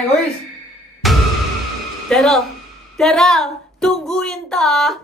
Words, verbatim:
Guys! Tara! Tara! Tungguin ta!